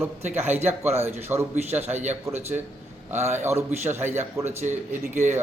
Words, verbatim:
তরফ থেকে হাইজ্যাক করা হয়েছে। স্বরূপ বিশ্বাস হাইজ্যাক করেছে, অরূপ বিশ্বাস হাইজ্যাক করেছে, এদিকে